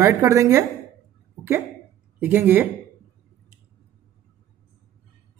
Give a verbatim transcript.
Divide कर देंगे। Okay, लिखेंगे